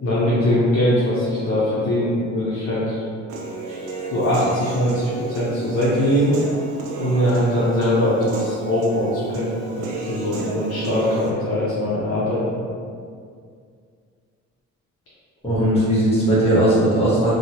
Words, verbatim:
Dann mit dem Geld, was ich da verdiene, würde ich halt so achtzig, neunzig Prozent zur Seite legen, um mir halt dann selber etwas aufbauen zu können. Halt für so ein Startkapital als meine Arbeit. Und wie sieht es bei dir aus mit Auswandern?